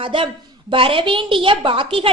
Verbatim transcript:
வரவேண்டிய பாக்கிகள்